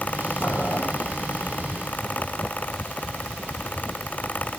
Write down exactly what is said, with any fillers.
(no speech)